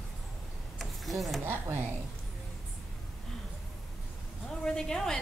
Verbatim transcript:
Over that way. Oh, where are they going?